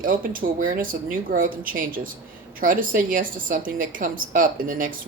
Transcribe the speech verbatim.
Open to awareness of new growth and changes. Try to say yes to something that comes up in the next